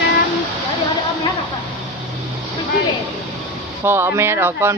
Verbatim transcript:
เดี๋ยวเดี๋ยวเอาแมสออกก่อนพ่อเอาแมสออกก่อน